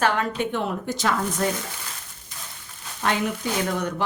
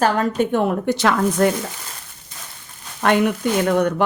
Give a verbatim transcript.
செவன்ட்டிக்கு உங்களுக்கு சான்ஸே இல்லை. ஐநூற்றி எழுபது ரூபா